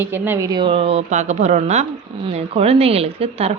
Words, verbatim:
இன்றைக்கி என்ன வீடியோ பார்க்க போகிறோன்னா குழந்தைங்களுக்கு தர